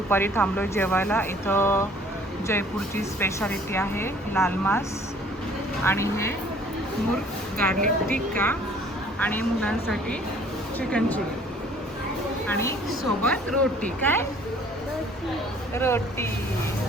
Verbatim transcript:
दुपारी थांबलो जेवायला. इथं जयपूरची स्पेशालिटी आहे लाल मांस आणि हे मुर्ग गार्लिक टिक्का आणि मुलांसाठी चिकन चिली आणि सोबत रोटी. काय रोटी.